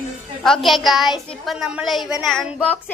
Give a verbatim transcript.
Okay guys, ipo nammal ivane unbox